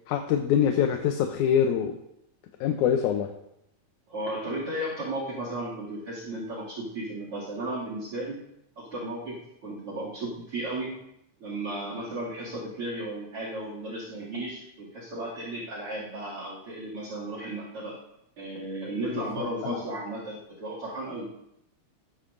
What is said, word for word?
حتى الدنيا فيها كانت لسه بخير وكانت ايام كويسه والله. هو طب انت ايه اكتر موقف مثلا كنت بتحس ان انت مبسوط فيه في المدرسه؟ يعني انا بالنسبه لي اكتر موقف كنت ببقى مبسوط فيه قوي لما مثلا الحصه تتلغي ولا حاجه والمدرس ما يجيش والحصه بقى تقلب العاب بقى او تقلب مثلا نروح المكتبه، آه، نطلع بره الفصل عامه كنت ببقى فرحان قوي.